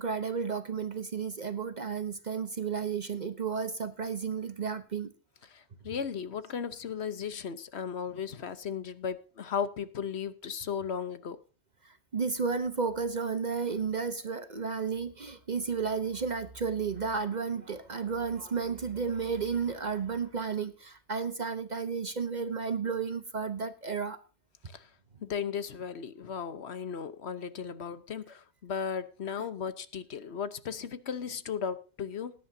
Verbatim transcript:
Incredible documentary series about Einstein's civilization. It was surprisingly gripping. Really, what kind of civilizations? I'm always fascinated by how people lived so long ago. This one focused on the Indus Valley civilization actually, the advant- advancements they made in urban planning and sanitization were mind blowing for that era. The Indus Valley. Wow, I know a little about them, but now much detail. What specifically stood out to you?